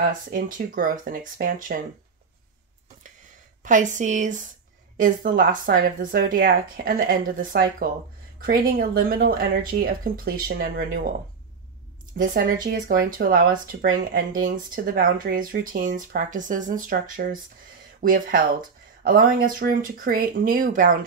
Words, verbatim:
us into growth and expansion. Pisces is the last sign of the zodiac and the end of the cycle, creating a liminal energy of completion and renewal. This energy is going to allow us to bring endings to the boundaries, routines, practices, and structures we have held, allowing us room to create new boundaries